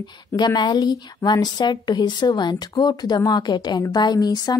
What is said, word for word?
Gamaliel once said to his servant, "Go to the market and buy me some